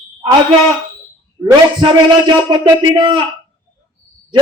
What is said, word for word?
आज लोकसभेला ज्या पद्धतीनं